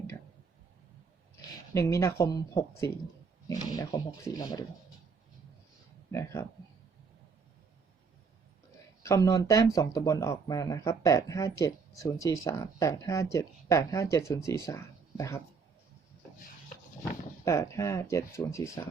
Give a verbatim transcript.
หนึ่งมีนาคมหกสี่หนึ่งมีนาคมหกสี่เรามาดูนะครับคำนวณแต้มสองตัวบนออกมานะครับแปดห้าเจ็ดศูนย์สี่สามแปดห้าเจ็ดแปดห้าเจ็ดศูนย์สี่สามนะครับแปดห้าเจ็ดศูนย์สี่สาม